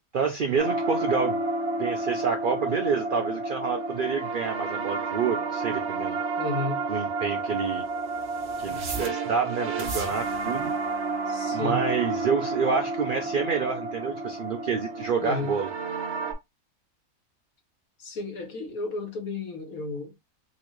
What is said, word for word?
Então, assim, mesmo que Portugal vencesse a Copa, beleza, talvez o Cristiano Ronaldo poderia ganhar mais a bola de ouro, não sei, dependendo uhum. do empenho que ele, que ele tivesse dado, né, no campeonato, tudo. Sim. Mas eu, eu acho que o Messi é melhor, entendeu? Tipo assim, no quesito jogar uhum. bola. Sim, é que eu, eu também, eu,